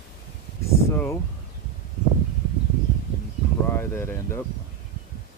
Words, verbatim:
So, let me pry that end up.